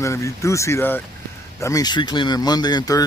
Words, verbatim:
And then if you do see that, that means street cleaning Monday and Thursday.